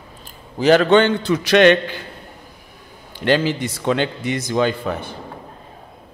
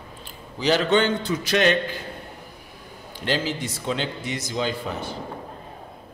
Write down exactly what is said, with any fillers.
We are going to check. Let me disconnect this Wi-Fi.